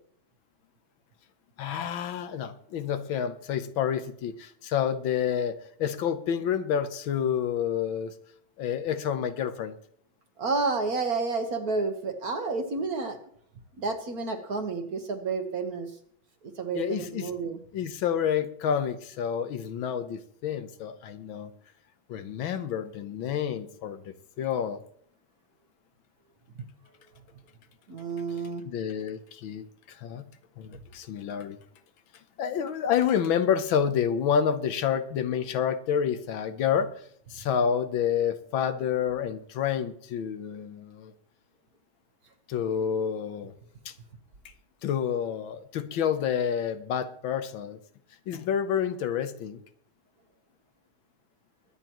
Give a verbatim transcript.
Ah, no, it's not film, so it's Paricity. So the Skull Penguin versus uh, Ex on My Girlfriend. Oh yeah, yeah, yeah. It's a very fa- ah. It's even a that's even a comic. It's a very famous. It's a very Yeah, it's famous it's, movie. it's already comic, so it's now the film. So I know, remember the name for the film, Mm, the Kit Kat or similarity. I, I remember. So the one of the shark, the main character is a girl. So the father and trained to to to to kill the bad persons. It's very very interesting.